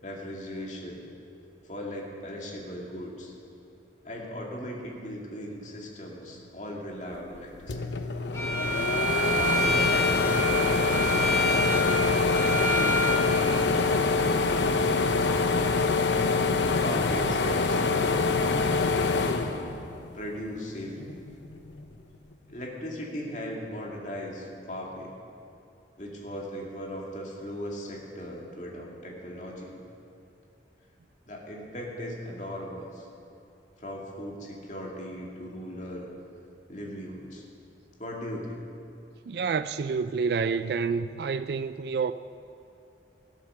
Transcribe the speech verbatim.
refrigeration for like perishable goods, and automated milking systems all rely on electricity. Producing electricity helped modernize farming, which was like one of the slowest sector to adopt technology. The impact is enormous, from food security to rural livelihoods. What do you think? Yeah, absolutely right. And I think we all